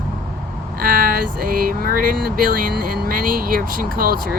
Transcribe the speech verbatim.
as a murder in the billion in many Egyptian cultures.